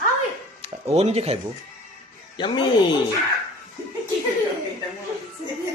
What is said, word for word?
ও নিজে খাইবো। ইয়াম্মি।